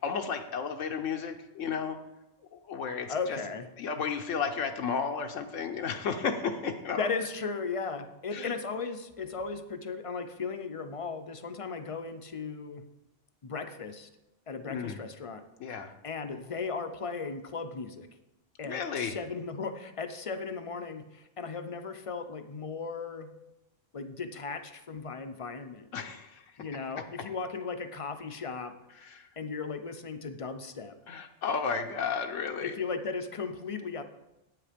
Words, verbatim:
almost like elevator music, you know, where it's okay. just, you know, where you feel like you're at the mall or something, you know? you know? That is true, yeah. It, and it's always, it's always perturbing. I'm like feeling at your mall. This one time I go into breakfast at a breakfast mm. restaurant. Yeah. And they are playing club music. At really? Seven in the mor- at seven in the morning. And I have never felt like more like detached from my environment. You know, if you walk into like a coffee shop and you're like listening to dubstep. Oh my God, really? I feel like that is completely up.